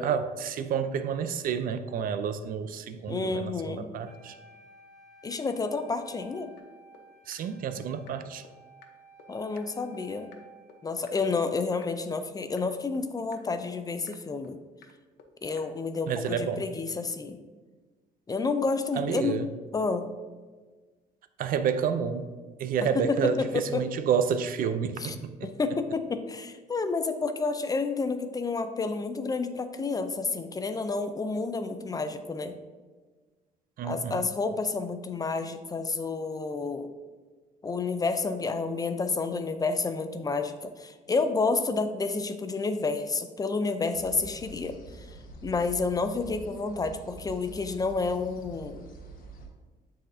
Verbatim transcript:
Ah, se vão permanecer, né, com elas no segundo, né, na segunda Uhum. parte. Ixi, vai ter outra parte ainda? Sim, tem a segunda parte. Ah, eu não sabia. Nossa, eu não, eu realmente não fiquei, eu não fiquei muito com vontade de ver esse filme. Eu me deu um Mas pouco ele é de bom. preguiça, assim. Eu não gosto. Eu, Amiga, oh, a Rebeca amou. E a Rebeca dificilmente gosta de filme. Ah, mas é porque eu acho, eu entendo que tem um apelo muito grande pra criança, assim. Querendo ou não, o mundo é muito mágico, né? As, as Uhum. roupas são muito mágicas, o, o universo, ambi- a ambientação do universo é muito mágica. Eu gosto da- desse tipo de universo. Pelo universo eu assistiria. Mas eu não fiquei com vontade, porque o Wicked não é um.